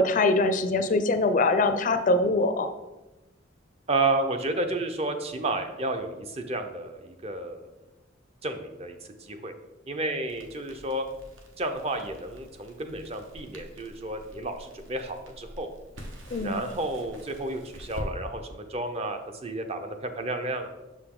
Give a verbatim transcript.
他一段时间，所以现在我要让他等我。呃，我觉得就是说，起码要有一次这样的一个证明的一次机会，因为就是说这样的话也能从根本上避免，就是说你老是准备好了之后，嗯、然后最后又取消了，然后什么妆啊和自己也打扮得漂漂亮亮，